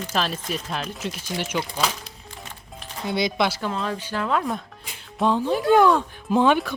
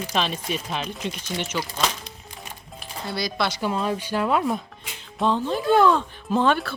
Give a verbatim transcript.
Bir tanesi yeterli çünkü içinde çok var. Evet, başka mavi bir şeyler var mı? Banu ya, mavi